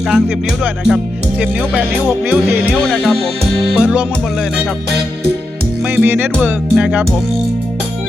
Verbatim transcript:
กลางสิบนิ้วด้วยนะครับสิบนิ้วแปดนิ้วหกนิ้วสี่นิ้วนะครับผมเปิดรวมกันหมดเลยนะครับไม่มีเน็ตเวิร์กนะครับผม